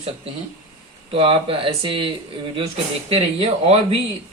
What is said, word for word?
सकते हैं। तो आप ऐसे वीडियोस को देखते रहिए और भी